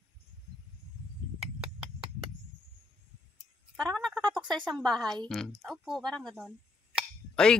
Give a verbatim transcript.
Parang nakakatok sa isang bahay. Hmm. Opo, parang gano'n. Ay,